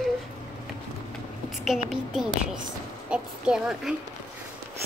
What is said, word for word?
It's gonna be dangerous. Let's go on.